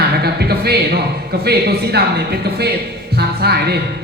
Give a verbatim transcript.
นะครับเป็นกาแฟเนาะกาแฟตัวสีดำเนี่ยเป็นกาแฟทานทรายดิ